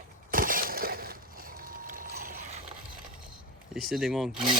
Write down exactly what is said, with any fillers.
İşte demon.